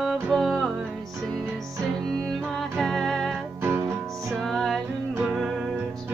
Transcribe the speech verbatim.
Voices in my head, silent words.